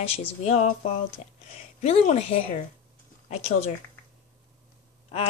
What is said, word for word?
ashes. We all fall down. Really want to hit her. I killed her. I